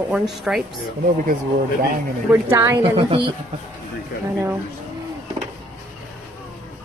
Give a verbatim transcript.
Orange stripes. Yeah. I know, because we're dying in the heat. We're dying in the heat. I know.